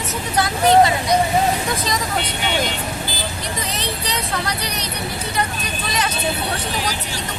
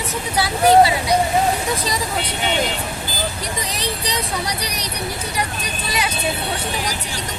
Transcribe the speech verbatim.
সে তো জানতেই পারে নাই, কিন্তু সেও তো ধর্ষিত হয়েছে। কিন্তু এই যে সমাজের এই যে নীতিটা চলে আসছে, ধর্ষিত হচ্ছে কিন্তু